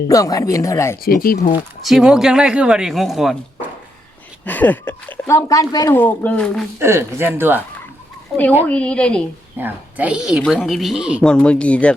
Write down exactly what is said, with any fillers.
รวมกันเป็นเท่าไหร่สี่สิบหกสิบหกยังได้คือว่าเด็กหกคนรวมกันเป็นหกหนึ่งเออฉันตัวนี่หกกี่ดีเลยนี่ใช่เบิ่งกี่ดีมันเมื่อกี้จะ